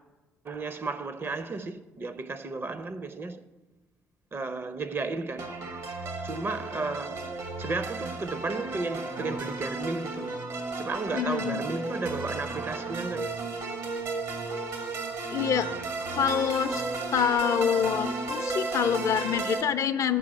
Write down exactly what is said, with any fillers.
hanya smart word-nya aja sih. Di aplikasi bawaan kan biasanya uh, nyediain kan. Cuma uh, sebenarnya aku tuh ke depan pengen pengen beli Garmin gitu. Cuma aku nggak tahu Garmin itu ada bawaan aplikasinya nggak ya? Iya, kalau tahu aku sih kalau Garmin itu ada yang